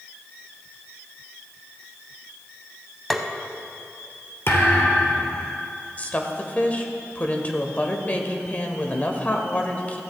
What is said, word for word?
Stuff the fish, put into a buttered baking pan with enough hot water to keep